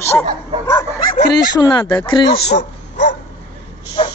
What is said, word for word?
Крышу надо, крышу.